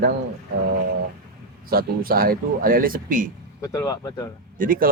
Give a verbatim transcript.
kadang uh, suatu usaha itu alih-alih sepi. Betul Pak, betul. Jadi kalau